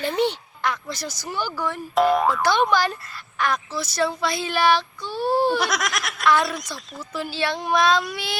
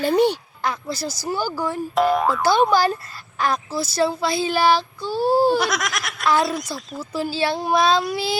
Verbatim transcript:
Lami, ako siyang sungogon. Pagkauman, ako siyang pahilakon. Aron sa puton iyang mami.